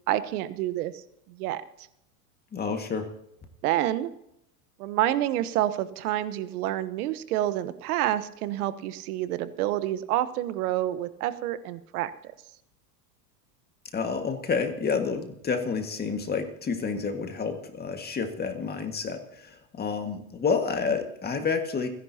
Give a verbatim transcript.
I can't do this yet. Oh, sure. Then, reminding yourself of times you've learned new skills in the past can help you see that abilities often grow with effort and practice. Oh, okay. Yeah, that definitely seems like two things that would help uh, shift that mindset. Um, well, I, I've actually